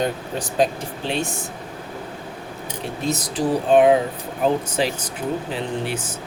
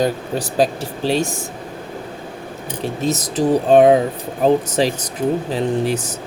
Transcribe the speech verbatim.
respective place. Okay, these two are outside screw and this